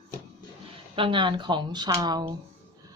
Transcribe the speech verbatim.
พลังงานของชาว